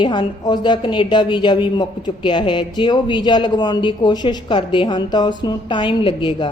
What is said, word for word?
ਹਨ ਉਸ ਦਾ Canada visa ਵੀ ਮੁੱਕ ਚੁੱਕਿਆ ਹੈ। ਜੇ ਉਹ ਵੀਜ਼ਾ ਲਗਵਾਉਣ ਦੀ ਕੋਸ਼ਿਸ਼ ਕਰਦੇ ਹਨ ਤਾਂ ਉਸ ਨੂੰ ਟਾਈਮ ਲੱਗੇਗਾ।